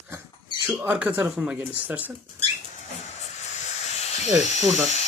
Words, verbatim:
Şu arka tarafıma gel istersen. Evet buradan.